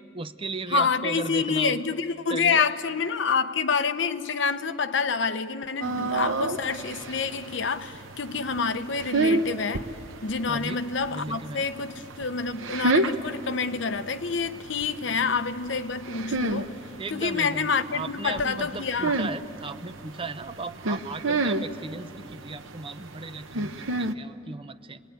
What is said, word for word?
उसके लिए भी हाँ, तो आपको अगर देखना इसीलिए, हो क्योंकि तो मुझे ये एक्चुअल में ना आपके बारे में इंस्टाग्राम से तो पता लगा, लेकिन मैंने आपको सर्च इसलिए ही किया क्योंकि हमारे कोई रिलेटिव है हाँ जिन्होंने जी मतलब आपसे कुछ, मतलब उन्होंने मुझको रिकमेंड करा था कि ये ठीक है, आप इनसे एक बार पूछ लो, क्योंकि एकदम मैंने एकदम मार्केट में आपने पता अभी तो मतलब किया। पूछा है, आपने पूछा है ना, अब आप आप आकर के आप एक्सपीरियंस भी कीजिए, आपको मालूम पड़ेगा कि हम कितने हैं और क्यों हम अच्छे हैं।